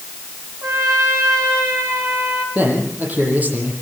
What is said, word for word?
Then, a curious thing